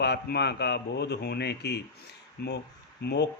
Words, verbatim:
आत्मा का बोध होने की मो मोक्ष